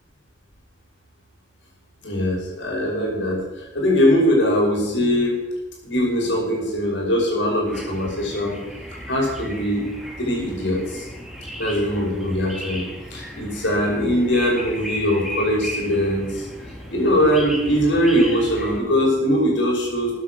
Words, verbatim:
Yes, I like that. I think a movie that I would see giving me something similar, just to round up this conversation, has to be Three Idiots. That's the name of the movie, actually. It's an Indian movie of college students. You know, and it's very emotional because the movie just shows